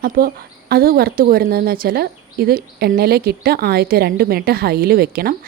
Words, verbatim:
അപ്പോൾ അത് വറുത്ത് കോരുന്നതെന്ന് വെച്ചാൽ ഇത് എണ്ണയിലേക്ക് ഇട്ട് ആദ്യത്തെ രണ്ട് മിനിറ്റ് ഹൈയിൽ വെക്കണം.